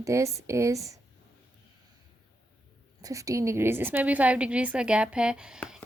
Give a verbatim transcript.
this is fifteen degrees, इसमें भी five degrees का गैप है,